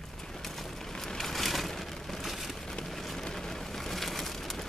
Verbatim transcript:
(no speech)